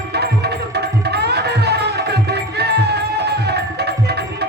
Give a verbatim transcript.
(no speech)